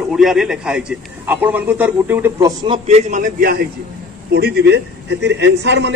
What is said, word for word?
ओडिया रे लिखा है आपण मानक तार गोटे गोटे प्रश्न पेज माने दिया है पढ़ी दिबे हेतिर आंसर माने